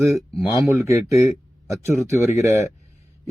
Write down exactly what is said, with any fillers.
மாமூல் கேட்டு அச்சுறுத்தி வருகிற